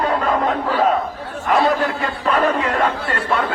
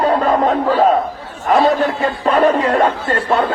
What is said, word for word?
আমরা মানব না, আমাদেরকে বাধা দিয়ে রাখতে পারবে।